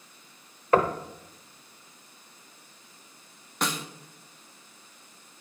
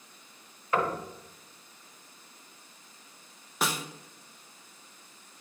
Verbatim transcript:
(no speech)